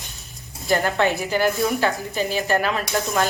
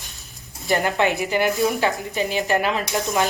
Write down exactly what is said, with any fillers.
ज्यांना पाहिजे त्यांना देऊन टाकली. त्यांनी त्यांना म्हटलं तुम्हाला